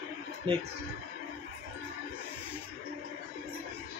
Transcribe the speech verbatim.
Next.